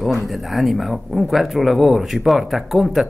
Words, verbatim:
dell'anima o qualunque altro lavoro ci porta a contattare